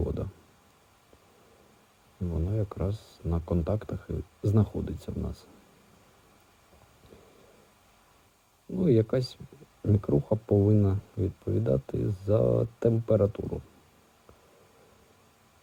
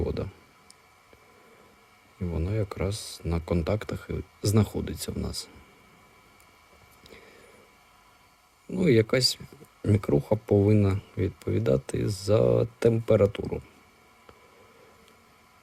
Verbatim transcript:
вода. І воно якраз на контактах і знаходиться в нас. Ну і якась мікруха повинна відповідати за температуру.